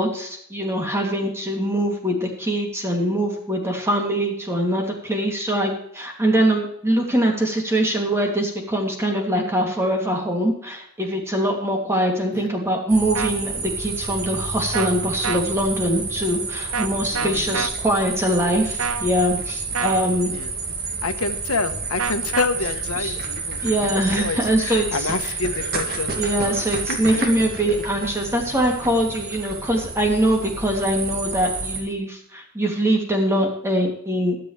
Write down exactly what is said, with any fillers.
you know, having to move with the kids and move with the family to another place. So I, and then I'm looking at a situation where this becomes kind of like our forever home, if it's a lot more quiet, and think about moving the kids from the hustle and bustle of London to a more spacious, quieter life. Yeah. Um, I can tell. I can tell the anxiety. Yeah, and so it's, I'm asking the question. Yeah, so it's making me a bit anxious. That's why I called you, you know, because I know because I know that you live, you've lived a lot uh, in